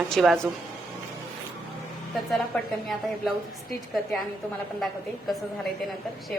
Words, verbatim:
मागची बाजू. तर चला पटकन मी आता हे ब्लाऊज स्टिच करते आणि तुम्हाला पण दाखवते कसं झालंय ते नंतर.